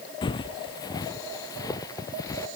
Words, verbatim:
(no speech)